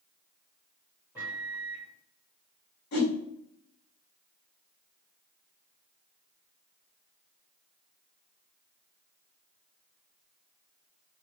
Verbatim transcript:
(no speech)